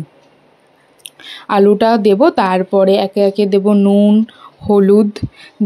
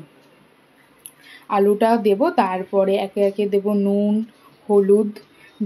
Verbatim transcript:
আলুটা দেব, তারপরে একে একে দেব নুন, হলুদ